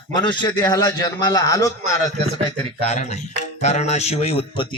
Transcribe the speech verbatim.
मनुष्य देहाला जन्माला आलोत महाराज, त्याचं काहीतरी कारण आहे, कारणाशिवाय उत्पत्ती